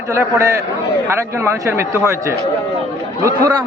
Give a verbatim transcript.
জলে পড়ে আরেকজন মানুষের মৃত্যু হয়েছে। লুৎফুর